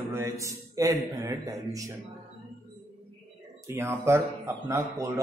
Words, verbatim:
W H N dilution. तो यहाँ पर अपना कोल्ड